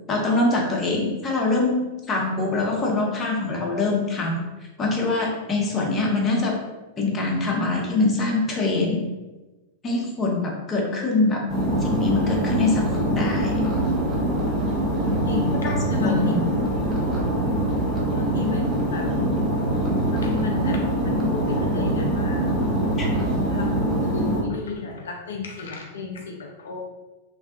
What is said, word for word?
เราต้องเริ่มจากตัวเอง ถ้าเราเริ่มทำปุ๊บ แล้วก็คนรอบข้างของเราเริ่มทำ ก็คิดว่าในส่วนเนี้ยมันน่าจะเป็นการทำอะไรที่มันสร้าง trend ให้คนแบบเกิดขึ้น แบบสิ่งนี้มันเกิดขึ้นในสังคมได้ Thì cái cách như vậy thì thì mình phải mình mình phải mình cố gắng để mà làm đi làm tiền thì làm tiền thì phải ôm